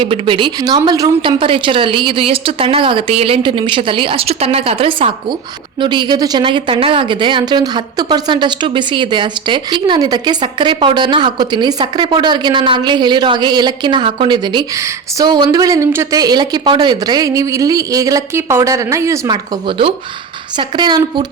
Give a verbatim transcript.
ಬಿಡಬೇಡಿ. Normal room temperature ಅಲ್ಲಿ ಇದು ಎಷ್ಟು ತಣ್ಣಗಾಗುತ್ತೆ, ಏಳೆಂಟು ನಿಮಿಷದಲ್ಲಿ ಅಷ್ಟು ತಣ್ಣಗಾದ್ರೆ ಸಾಕು. ನೋಡಿ ಈಗ ಇದು ಚೆನ್ನಾಗಿ ತಣ್ಣಗಾಗಿದೆ, ಅಂದ್ರೆ ಒಂದು ಹತ್ತು ಪರ್ಸೆಂಟ್ ಅಷ್ಟು ಬಿಸಿ ಇದೆ ಅಷ್ಟೇ. ಈಗ ನಾನು ಇದಕ್ಕೆ ಸಕ್ಕರೆ ಪೌಡರ್ ನ ಹಾಕೋತೀನಿ. ಸಕ್ಕರೆ ಪೌಡರ್ಗೆ ನಾನು ಆಗ್ಲೇ ಹೇಳಿರೋ ಹಾಗೆ ಏಲಕ್ಕಿನ ಹಾಕೊಂಡಿದ್ದೀನಿ. ಸೊ ಒಂದು ವೇಳೆ ನಿಮ್ ಜೊತೆ ಏಲಕ್ಕಿ ಪೌಡರ್ ಇದ್ರೆ ನೀವು ಇಲ್ಲಿ ಏಲಕ್ಕಿ ಪೌಡರ್ ಅನ್ನ ಯೂಸ್ ಮಾಡ್ಕೋಬಹುದು. ಸಕ್ಕರೆ ನಾನು ಪೂರ್ತಿ